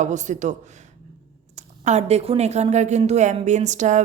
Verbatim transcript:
অবস্থিত। আর দেখুন এখানকার কিন্তু অ্যাম্বিয়েন্সটা